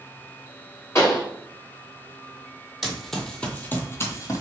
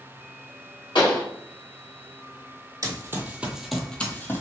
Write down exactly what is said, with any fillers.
(no speech)